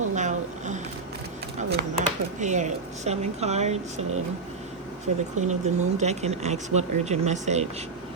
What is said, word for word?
Allowed, uh, I was not prepared. Summon cards uh, for the Queen of the Moon deck and ask what urgent message